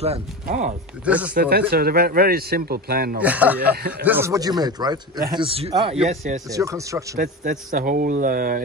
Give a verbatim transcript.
plan. Oh, this that's, is that, that's a very, very simple plan. Of yeah. the, uh, this is what you made, right? Yeah. This, you, ah, yes, yes. It's yes. your construction. That's that's the whole. Uh,